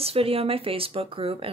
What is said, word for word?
this video in my Facebook group, and